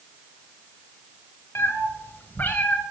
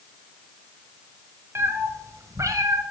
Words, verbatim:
(no speech)